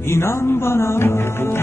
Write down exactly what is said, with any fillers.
İnan bana.